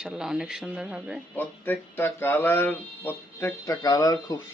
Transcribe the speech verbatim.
ইনশাআল্লাহ অনেক সুন্দর হবে। প্রত্যেকটা কালার প্রত্যেকটা কালার খুব